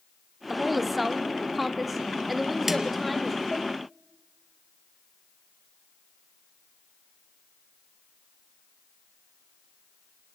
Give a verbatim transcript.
The whole is solemn, pompous, and the Windsor of the time was full.